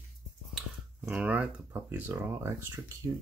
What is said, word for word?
Alright, the puppies are all extra cute.